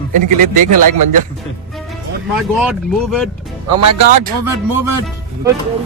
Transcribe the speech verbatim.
इनके लिए देखने लायक मंजर। Oh my God, move it! Oh my God! Move it, move it!